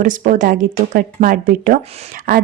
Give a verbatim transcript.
ತೋರಿಸ್ಬೋದಾಗಿತ್ತು, cut ಮಾಡಿಬಿಟ್ಟು.